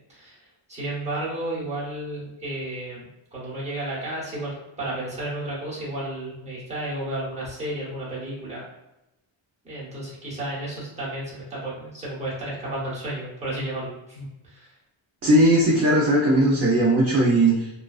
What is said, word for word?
Sin embargo, igual eh, cuando uno llega a la casa, igual para pensar en otra cosa, igual me distraigo, veo alguna serie, alguna película. Entonces quizás en eso también se me está, pu- se me puede estar escapando el sueño, por así llamarlo. Sí, sí, claro, es algo que a mí sucedía mucho y